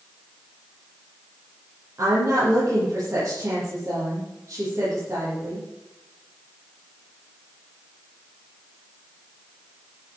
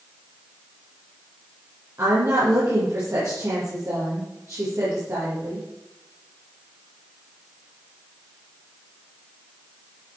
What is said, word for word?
"I'm not looking for such chances, Ellen," she said decidedly.